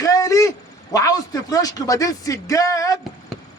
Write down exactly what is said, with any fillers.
خالي وعاوز تفرش له بديل سجاد